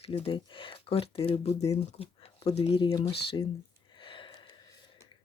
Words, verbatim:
людей, квартири, будинку, подвір'я, машини.